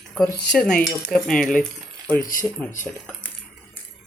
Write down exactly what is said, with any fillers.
കുറച്ച് നെയ്യൊക്കെ മേളിൽ ഒഴിച്ച് മറിച്ചെടുക്കാം.